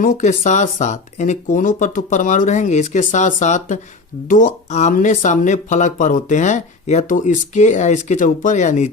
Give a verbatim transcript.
दोनों के साथ साथ यानी कोनों पर तो परमाणु रहेंगे, इसके साथ साथ दो आमने सामने फलक पर होते हैं, या तो इसके या इसके ऊपर या नीचे।